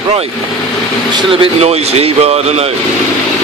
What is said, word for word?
Right, still a bit noisy, but I don't know.